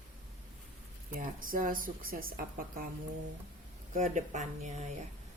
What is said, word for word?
Ya, sesukses apa kamu ke depannya ya.